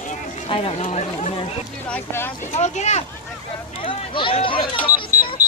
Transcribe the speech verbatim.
I don't know. I didn't hear. Oh, get up!